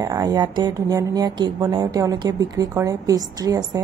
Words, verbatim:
ইয়াতে ধুনীয়া ধুনীয়া কেক বনায়ো তেওঁলোকে বিক্ৰী কৰে পেষ্ট্ৰি আছে